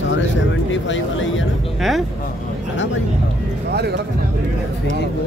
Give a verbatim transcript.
सारे seventy five वाले ही है ना? हैं? है ना भाई?